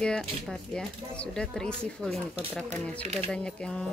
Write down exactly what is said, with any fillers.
Ya, empat ya. Sudah terisi full ini kontrakannya. Sudah banyak yang